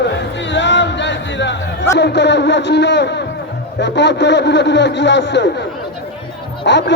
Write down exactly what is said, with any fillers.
ছিল পথ ধরে ধীরে ধীরে এগিয়ে আসছে।